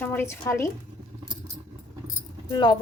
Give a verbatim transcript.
কাঁচামরিচ ফালি, লবণ,